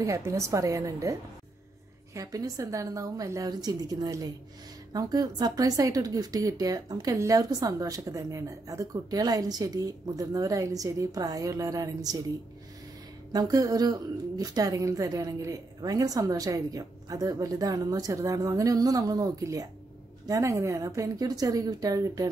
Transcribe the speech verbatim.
Happiness പറയാനുണ്ട്. Happiness എന്താണെന്നാവും എല്ലാവരും ചിന്തിക്കുന്നതല്ലേ. നമുക്ക് സർപ്രൈസ് ആയിട്ടൊരു ഗിഫ്റ്റ് കിട്ടിയാൽ നമുക്ക് എല്ലാവർക്കും സന്തോഷമൊക്കെ തന്നെയാണ്. അത് കുട്ടികളായാലും ശരി, മുതിർന്നവരായാലും ശരി, പ്രായമുള്ളവരാണെങ്കിലും ശരി. നമുക്ക് ഒരു ഗിഫ്റ്റ് ആരെങ്കിലും തരികയാണെങ്കിൽ ഭയങ്കര സന്തോഷമായിരിക്കും. അത് വലുതാണെന്നോ ചെറുതാണെന്നോ അങ്ങനെയൊന്നും നമ്മൾ നോക്കില്ല. ഞാൻ അങ്ങനെയാണ്. അപ്പോൾ എനിക്കൊരു ചെറിയ ഗിഫ്റ്റ് കിട്ടുകയാണെങ്കിൽ